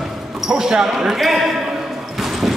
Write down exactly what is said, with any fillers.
Push out. Again.